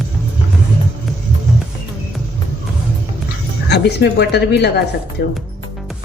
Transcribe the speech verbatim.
अब इसमें बटर भी लगा सकते हो।